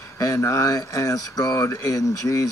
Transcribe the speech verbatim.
And I ask God in Jesus'